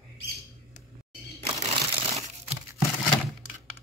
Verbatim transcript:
(no speech)